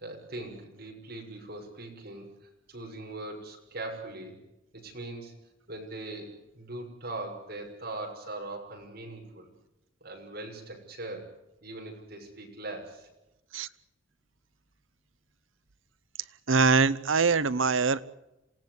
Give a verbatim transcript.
uh, think deeply before speaking, choosing words carefully, which means when they do talk, their thoughts are often meaningful and well structured, even if they speak less. And I admire